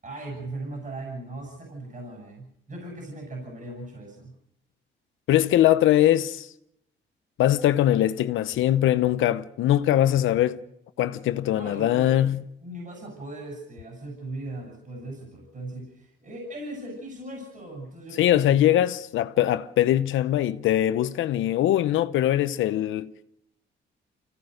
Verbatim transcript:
Ay, prefiero matar a alguien. No, sí está complicado, ¿eh? Yo creo que sí me carcomería mucho eso. Pero es que la otra es, vas a estar con el estigma siempre, nunca, nunca vas a saber cuánto tiempo te van a No, ni, dar. ni vas a poder este, hacer tu vida después de eso, porque te van a decir, "Eh, él es el que hizo esto". Entonces yo Sí, creo o sea, que, llegas a, pe- a pedir chamba y te buscan y, uy, no, pero eres el,